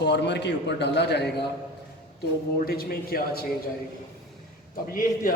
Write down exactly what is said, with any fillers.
Transformer के ऊपर डाला जाएगा तो वोल्टेज में क्या चेंज आएगी। तो अब ये